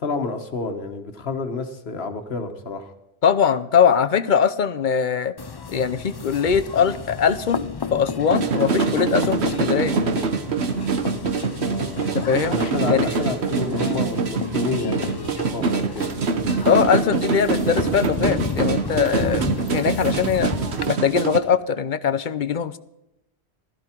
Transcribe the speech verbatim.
طلعوا من أسوان، يعني بتخرج ناس عباقرة بصراحة. طبعا طبعا، على فكرة أصلا آه، يعني في كلية أل- ألسن في أسوان، ومفيش كلية ألسن في اسكندرية. أنت فاهم؟ عشان ع- يعني عشان عارفين إن هم متمكنين يعني في الشغل وكده. اه ألسن دي اللي هي بتدرس فيها اللغات. يعني أنت آه، هناك علشان هي محتاجين لغات أكتر هناك، علشان بيجي لهم